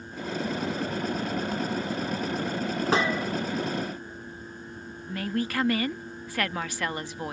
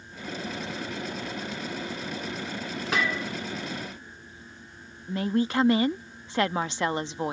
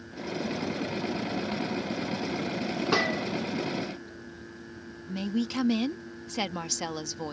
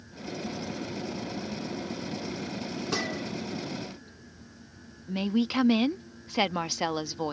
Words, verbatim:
"May we come in?" said Marcella's voice.